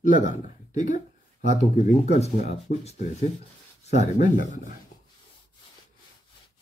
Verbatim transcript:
लगाना है। ठीक है, हाथों के रिंकल्स में आपको इस तरह से सारे में लगाना है।